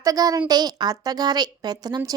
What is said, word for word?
అత్తగారంటే అత్తగారే పెత్తనం